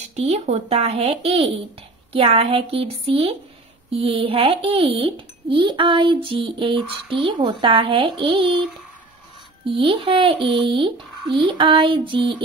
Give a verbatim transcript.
T होता है eight. क्या है किड्स ये? ये है एट। ई आई जी एच टी होता है एट। ये है एट। ई आई जी